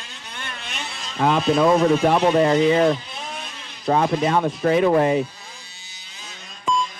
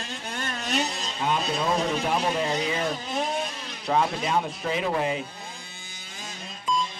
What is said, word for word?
Hopping over the double there here. Dropping down the straightaway.